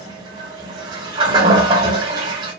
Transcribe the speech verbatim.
(no speech)